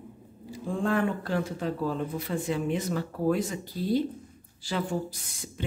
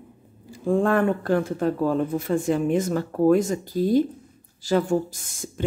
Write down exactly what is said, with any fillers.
Lá no canto da gola, eu vou fazer a mesma coisa aqui, já vou